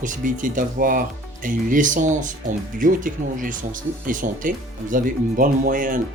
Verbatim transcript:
possibilité d'avoir une licence en biotechnologie et santé. Vous avez une bonne moyenne